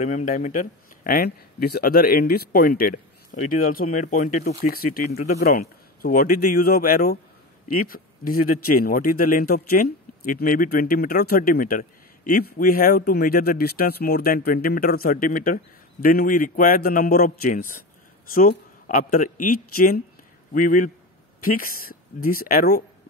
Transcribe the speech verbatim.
mm diameter, and this other end is pointed. It is also made pointed to fix it into the ground. So what is the use of arrow? If this is the chain, what is the length of chain? It may be twenty meter or thirty meter. If we have to measure the distance more than twenty meter or thirty meter, then we require the number of chains. So after each chain, we will fix this arrow